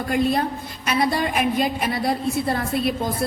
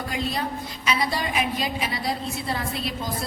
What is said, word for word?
पकड़ लिया, another and yet another, इसी तरह से ये प्रोसेस